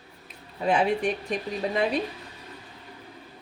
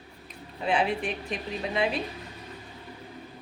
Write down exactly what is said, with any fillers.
હવે આવી રીતે એક થેપલી બનાવી